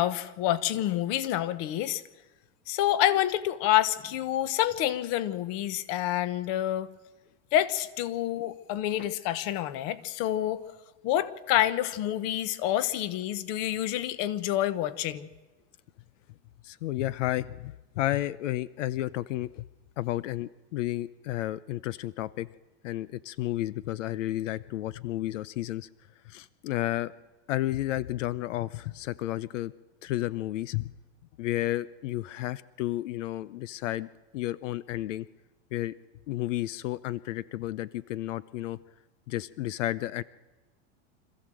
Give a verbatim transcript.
Of watching movies nowadays. So I wanted to ask you some things on movies and uh, let's do a mini discussion on it. So, what kind of movies or series do you usually enjoy watching? So yeah, hi. I uh, as you're talking about an really uh, interesting topic, and it's movies because I really like to watch movies or seasons. Uh, I really like the genre of psychological thriller movies, where you have to you know decide your own ending, where movie is so unpredictable that you cannot you know just decide the